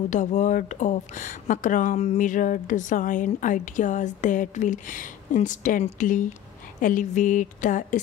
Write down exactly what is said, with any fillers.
the world of macrame mirror design ideas that will instantly elevate the